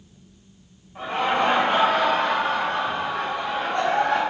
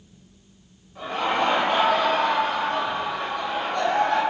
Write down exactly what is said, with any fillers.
(no speech)